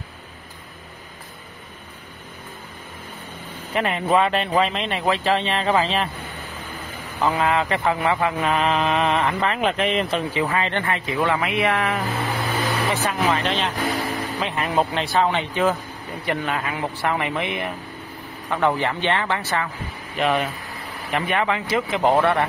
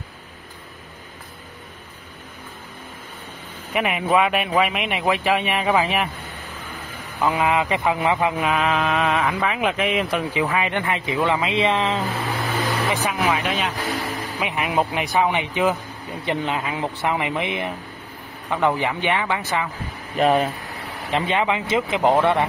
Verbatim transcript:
Cái này anh qua đây anh quay mấy này quay chơi nha các bạn nha. Còn à, cái phần mà phần à, ảnh bán là cái từ triệu hai đến hai triệu là mấy à, mấy xăng ngoài đó nha. Mấy hạng mục này sau này chưa, chương trình là hạng mục sau này mới à, bắt đầu giảm giá bán sau. Giờ giảm giá bán trước cái bộ đó đã.